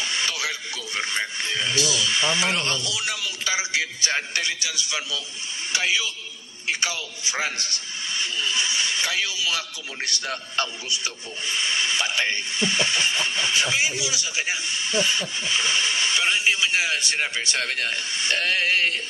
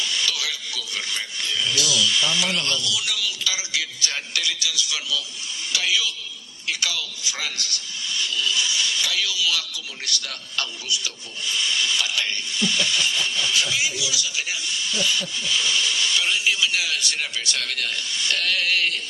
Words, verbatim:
to help government. Yes. Yun, tama pero naman. Ang una mong target sa intelligence fund mo, kayo, ikaw, France. Hmm. Kayo mga komunista ang gusto kong patayin. Sabihin mo na sa kanya. Pero hindi man niya sinabi. Sabi niya, eh,